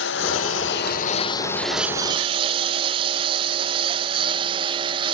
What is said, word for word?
(no speech)